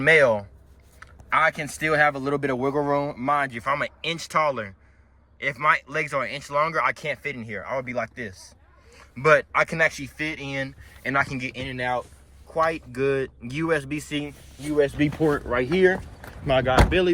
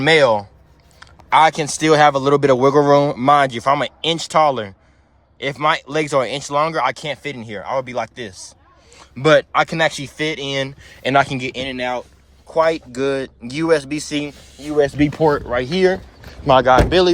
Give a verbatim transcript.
male, I can still have a little bit of wiggle room. Mind you, if I'm an inch taller, if my legs are an inch longer, I can't fit in here. I would be like this. But I can actually fit in, and I can get in and out quite good. U S B C, U S B port right here. My guy Billy